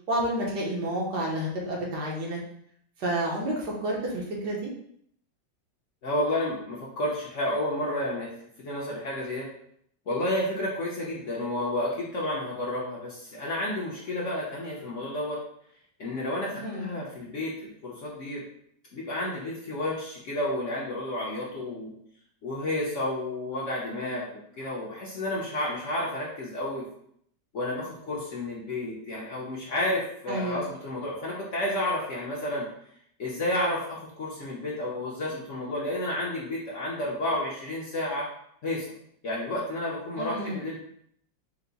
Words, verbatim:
وأول ما تلاقي المواقع اللي هتبقى بتعيّنك، فعمرك فكّرت في الفكرة دي؟ لا والله أنا ما فكّرتش الحقيقة، أول مرّة يعني تلفتِ نظري لحاجة زي ديّة. والله هي فكرة كويسة جدًا و وأكيد طبعًا هاجرّبها، بس أنا عندي مشكلة بقى تانية في الموضوع دوّة، إن لو أنا اهم. خدتها في البيت الكورسات ديّة، بيبقى عندي البيت فيه وَش كده والعيال بيقعدوا يعيّطوا و وهيصة ووجع دماغ وكده، وباحس إن أنا مش هاع مش هاعرف أركّز أوي ف وأنا باخد كورس من البيت يعني، أو مش عارف أيوه. أضبط الموضوع. فأنا كنت عايز أعرف يعني مثلًا إزاي أعرف آخد كورس من البيت أو إزاي أضبط الموضوع؟ لإن أنا عندي البيت عندي أربعة وعشرين ساعة هيصة، يعني الوقت اللي أنا باكون مروّح فيه إمم. بالليل